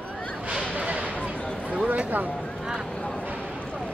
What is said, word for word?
¿Seguro que están?